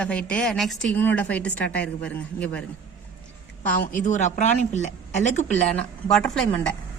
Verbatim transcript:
Fight. Next இவனோட fight start ஆயிருக்கு பாருங்க. இங்கே பாருங்க பாவம், இது ஒரு அப்ராணி பிள்ளை, அழகு பிள்ளை, ஆனால் பட்டர்ஃப்ளை மண்டை.